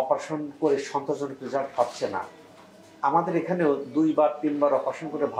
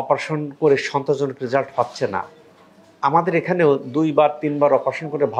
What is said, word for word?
Operation করে সন্তোষজনক result পাচ্ছে না। আমাদের এখানেও দুইবার তিনবার অপারেশন করে